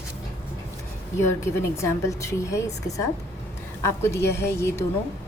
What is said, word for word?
your given example three है, इसके साथ आपको दिया है ये दोनों